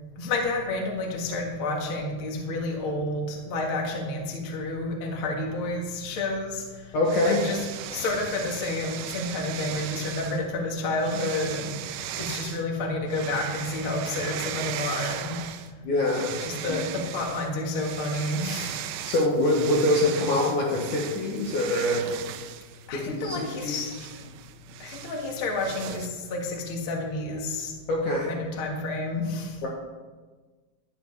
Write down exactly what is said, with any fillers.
My dad randomly just started watching these really old live-action Nancy Drew and Hardy Boys shows. Okay. Like just sort of for the same, same kind of thing, where he's remembered it from his childhood, and it's just really funny to go back and see how absurd some of them are. Yeah. Just the, the plot lines are so funny. So would, would those have come out in like the fifties or? I think the one he's, I think the one he started watching was like sixties, seventies. Okay. Kind of time frame. Right.